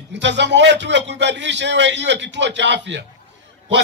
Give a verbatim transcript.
Mtazamo wetu uwe kuibadilisha iwe iwe kituo cha afya.